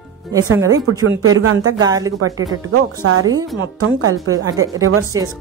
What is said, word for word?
వేసాం కదా. ఇప్పుడు చూడండి పెరుగు అంతా గార్లిక్ పట్టేటట్టుగా ఒకసారి మొత్తం కలిపి అంటే రివర్స్ చేసుకో